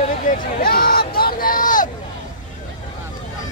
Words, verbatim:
Yeah,